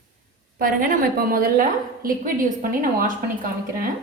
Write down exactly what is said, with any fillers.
பாருங்கள், நம்ம இப்போ முதல்ல லிக்விட் யூஸ் பண்ணி நான் வாஷ் பண்ணி காமிக்கிறேன்.